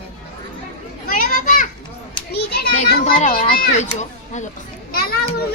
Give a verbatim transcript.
બેગમ ભરાવા હાથ ધોઈજો હાલો